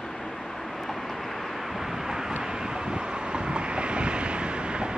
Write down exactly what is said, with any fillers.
(no speech)